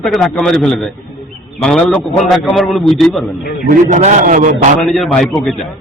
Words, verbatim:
তাকে ধাক্কা মারি ফেলে দেয়। বাংলার লোক কখন ধাক্কা মারবে উনি বুঝতেই পারবেন না। উনি যারা বাংলা নিজের ভাইপোকে চায়।